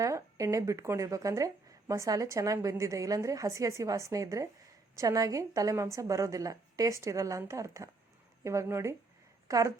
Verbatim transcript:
ಎಣ್ಣೆ ಬಿಟ್ಕೊಂಡಿರ್ಬೇಕಂದ್ರೆ ಮಸಾಲೆ ಚೆನ್ನಾಗಿ ಬೆಂದಿದೆ. ಇಲ್ಲಾಂದರೆ ಹಸಿ ಹಸಿ ವಾಸನೆ ಇದ್ದರೆ ಚೆನ್ನಾಗಿ ತಲೆ ಮಾಂಸ ಬರೋದಿಲ್ಲ, ಟೇಸ್ಟ್ ಇರಲ್ಲ ಅಂತ ಅರ್ಥ. ಇವಾಗ ನೋಡಿ ಖಾರದ